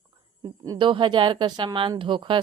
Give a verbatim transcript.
दो हजार का सामान धोखा